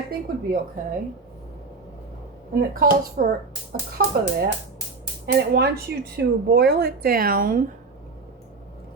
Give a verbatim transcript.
I think would be okay. And it calls for a cup of that. And it wants you to boil it down